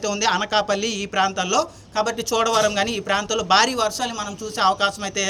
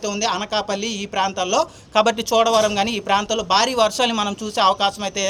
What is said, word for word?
ఉంది అనకాపల్లి ఈ ప్రాంతాల్లో. కాబట్టి చోడవరం కానీ ఈ ప్రాంతాల్లో భారీ వర్షాలు మనం చూసే అవకాశం అయితే